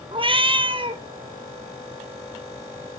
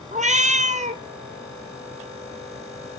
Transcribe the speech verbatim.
(no speech)